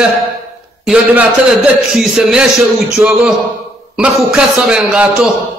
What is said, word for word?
iyo dhibaatada dadkiisa meesha uu joogo markuu ka sabeen qaato